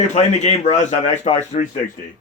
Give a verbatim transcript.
You're playing the game Rust on Xbox three sixty.